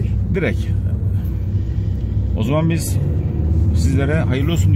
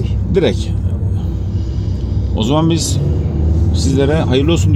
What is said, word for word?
Direkt. O zaman biz sizlere hayırlı olsun